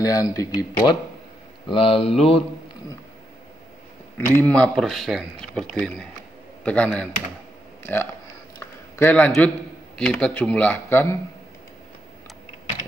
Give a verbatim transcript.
Kalian di keyboard, lalu lima persen seperti ini, tekan enter ya. Oke, lanjut kita jumlahkan